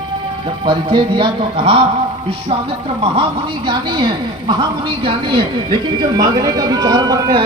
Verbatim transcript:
जब परिचय दिया तो कहा विश्वामित्र महामुनि ज्ञानी है, महामुनि ज्ञानी है, लेकिन जब मांगने का विचार मन में आया